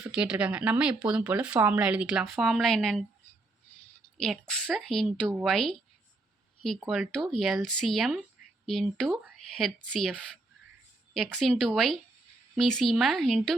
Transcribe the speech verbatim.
கேட்டிருக்காங்க. நம்ம எப்போதும் போல் ஃபார்முலா எழுதிக்கலாம். ஃபார்முலா என்னன்னு, X into Y equal to LCM into HCF. X into Y மீசிமா into